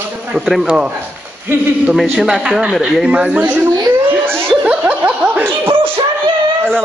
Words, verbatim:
Tô trem... Ó, tô mexendo a câmera e a imagem... Que bruxaria!